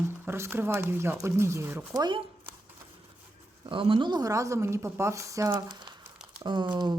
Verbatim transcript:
Розкриваю я однією рукою. Минулого разу мені попався